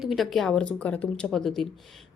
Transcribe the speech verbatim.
तुम्ही नक्की आवर्जून करा तुमच्या पद्धतीने.